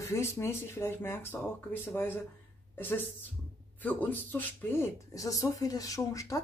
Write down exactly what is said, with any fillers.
Gefühlsmäßig, vielleicht merkst du auch gewisserweise, es ist für uns zu spät. Es ist so vieles schon statt.